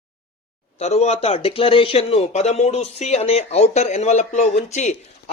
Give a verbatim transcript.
తరువాత డిక్లరేషన్ ను పదమూడు సి అనే ఔటర్ ఎన్వలప్ లో ఉంచి